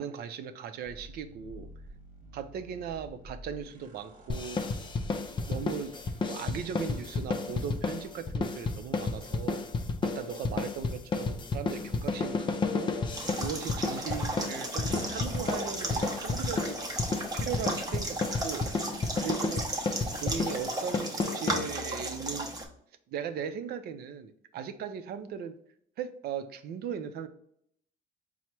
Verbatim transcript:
많은 관심을 가져야 할 시기고, 가뜩이나 뭐 가짜 뉴스도 많고 너무 뭐 악의적인 뉴스나 보도 편집 같은 것들이 너무 많아서, 일단 너가 말했던 것처럼 사람들의 경각심이 무엇이 진실인지를 좀 참고하는 게 필요한 시대인 것 같고, 그리고 본인이 어떤 위치에 있는, 내가 내 생각에는 아직까지 사람들은 회- 어, 중도에 있는 사람